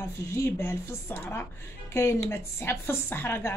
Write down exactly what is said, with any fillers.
في الجبال في الصحراء، كاين الماء تسحب في الصحراء كاع